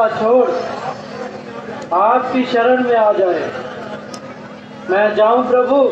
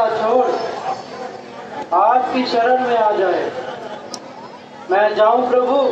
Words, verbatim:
छोड़ आपकी शरण में आ जाए। मैं जाऊं प्रभु।